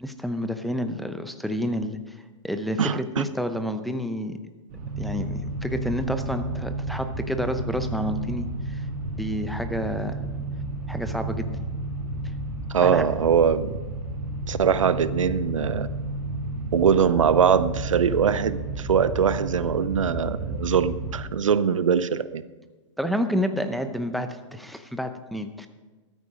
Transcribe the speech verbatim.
نيستا من المدافعين ال- الأسطوريين اللي, اللي فكرة نيستا ولا مالديني. يعني فكرة إن أنت أصلا ت- تتحط كده راس براس مع مالديني، دي حاجة حاجة صعبة جدا. اه، أنا هو بصراحة الاتنين وجودهم مع بعض في فريق واحد في وقت واحد زي ما قلنا ظلم ظلم لباقي الفرق يعني. طب احنا ممكن نبدأ نعد من بعد من بعد اتنين.